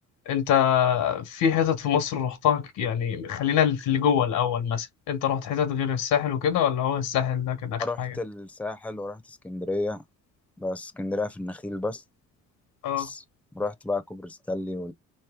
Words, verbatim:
انت في حتت في مصر رحتها يعني، خلينا في اللي جوه الاول مثلا، انت رحت حتت غير الساحل وكده ولا هو الساحل ده كان اخر رحت حاجه؟ الساحل ورحت اسكندرية، بس اسكندرية في النخيل بس. اه. رحت بقى كوبري ستانلي